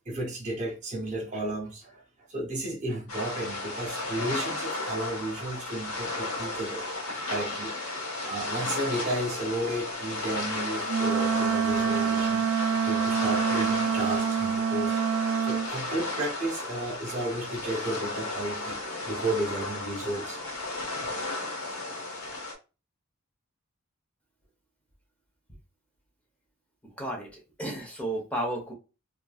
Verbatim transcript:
if it's detect similar columns. So this is important because relationships allow visuals to interact with each other correctly. Uh, once the data is loaded, we can use the data visualization to, to start building charts and reports. So a good practice uh, is always to check the data quality before designing visuals. Got it. So power